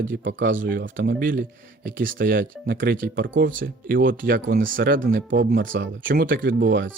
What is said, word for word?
Показую автомобілі, які стоять на критій парковці, і от як вони зсередини пообмерзали. Чому так відбувається?